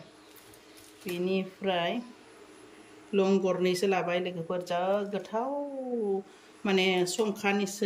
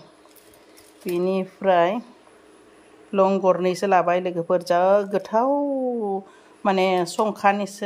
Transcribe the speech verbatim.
बेनिफ्राय लं गरनैसो लाबाय लोगोफोर जा गोथाव माने संखानिसो